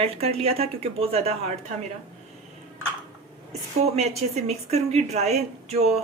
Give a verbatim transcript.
Melt कर लिया था क्योंकि बहुत ज़्यादा हार्ड था मेरा। इसको मैं अच्छे से मिक्स करूँगी। ड्राई जो